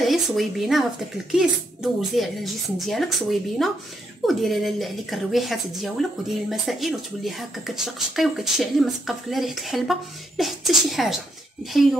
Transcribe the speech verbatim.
غير صويبينه في داك الكيس، دوزيه على الجسم ديالك صويبينه وديري عليك الرويحات ديالك وديري المسائل وتولي هكا كتشقشقي وكتشعلي، ما تبقى فيك لا ريحه الحلبه لا حتى شي حاجه. نحيدو